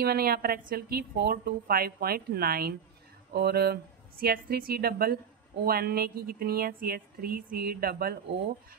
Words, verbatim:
मैंने यहाँ पर एक्सेल की four to five point nine और C H three C double O N A की कितनी है, C H three C double O